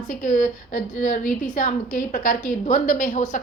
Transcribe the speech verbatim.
मानसिक रीति से हम कई प्रकार के द्वंद्व में हो सकते